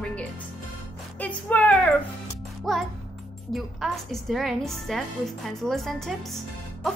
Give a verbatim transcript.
Bring it. It's Swerve! What? You asked, is there any set with pencils and tips? Of